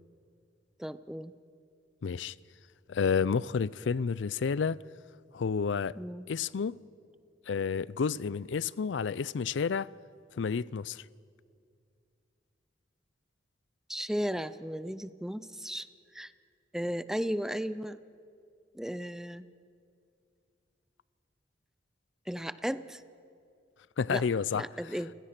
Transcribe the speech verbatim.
طب قول. ماشي. آه مخرج فيلم الرسالة هو مم. اسمه آه جزء من اسمه على اسم شارع في مدينة نصر. شارع في مدينة نصر. آه أيوة أيوة. آه العقاد. لا ايوه صح. العقاد إيه